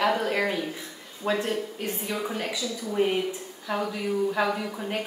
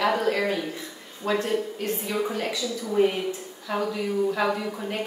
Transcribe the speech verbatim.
Abel Ehrlich. What is your connection to it? How do you how do you connect